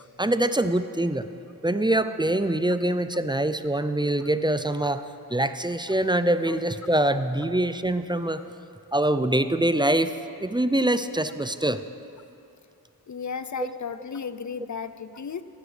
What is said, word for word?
and that's a good thing. When we are playing video game, it's a nice one. We'll get uh, some uh, relaxation, and uh, we'll just uh, deviation from uh, our day-to-day life. It will be like stress buster. Yes, I totally agree that it is.